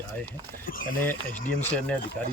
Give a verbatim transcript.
आए हैं અને એસડીએમ से अन्य अधिकारी